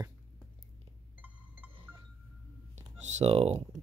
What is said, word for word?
So